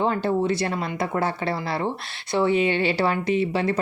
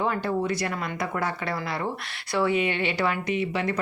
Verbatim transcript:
అంటే ఊరి జనం అంతా కూడా అక్కడే ఉన్నారు. సో ఎటువంటి ఇబ్బంది